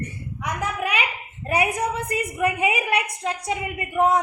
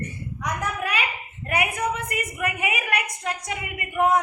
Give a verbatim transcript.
On the bread, rhizobus is growing. Hair-like structure will be grown.